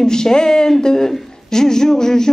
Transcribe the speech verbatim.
une chaîne de je jure, je jure.